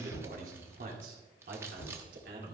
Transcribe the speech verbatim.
bodies, plants, like plants, animals.